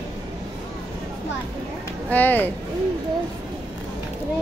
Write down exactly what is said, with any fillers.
What? Hey.